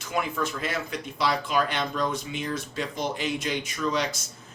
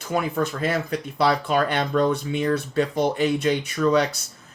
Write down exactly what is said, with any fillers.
twenty-first for him. fifty-five car, Ambrose, Mears, Biffle, A J, Truex,